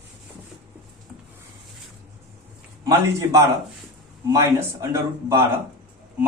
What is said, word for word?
मान लीजिए बारह माइनस अंडर रूट बारह